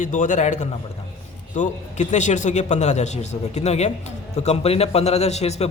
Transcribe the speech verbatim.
दो हज़ार ऐड करना पड़ता। तो कितने शेयर्स हो गए? पंद्रह हज़ार शेयर्स हो गए। कितने हो गए? तो कंपनी ने पंद्रह हज़ार शेयर्स पे